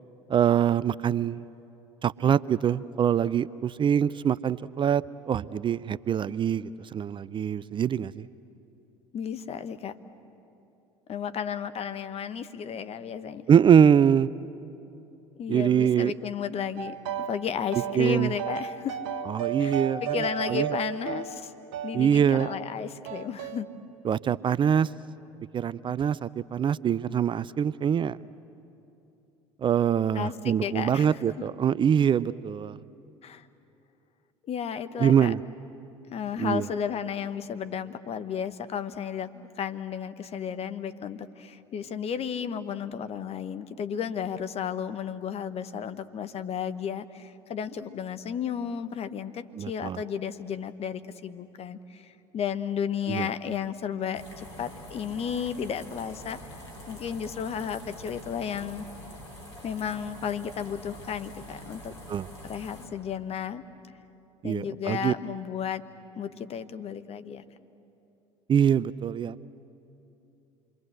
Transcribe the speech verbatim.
eee, makan coklat gitu, kalau lagi pusing terus makan coklat, wah jadi happy lagi gitu, senang lagi, bisa jadi nggak sih? Bisa sih, Kak. Eee, makanan-makanan yang manis gitu ya, Kak, biasanya? Mhm. Iya, bisa Jadi bikin mood lagi, apalagi es krim bikin gitu ya, Kak. oh iya kan Pikiran lagi apalagi panas, didinginkan iya. oleh es krim. Cuaca panas, pikiran panas, hati panas, dinginkan sama es krim kayaknya eee, Asik ya, mendukung Kak. banget gitu, eee, iya betul. Ya itulah, Kak, Gimana? eee, hal Iya. sederhana yang bisa berdampak luar biasa kalau misalnya dilakukan dengan kesadaran baik untuk diri sendiri maupun untuk orang lain. Kita juga nggak harus selalu menunggu hal besar untuk merasa bahagia, kadang cukup dengan senyum, perhatian kecil, atau Betul. jeda sejenak dari kesibukan. Dan Iya. dunia yang serba cepat ini tidak terasa, mungkin justru hal-hal kecil itulah yang memang paling kita butuhkan gitu, Kak, untuk Heeh. rehat sejenak dan Iya apalagi juga membuat mood kita itu balik lagi ya, Kak. Iya betul, iya.